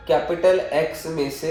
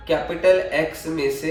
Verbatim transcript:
capital x में से